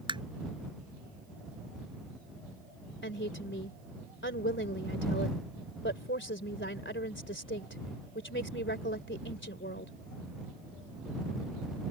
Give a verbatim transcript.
And he to me, unwillingly I tell it, but forces me thine utterance distinct, which makes me recollect the ancient world.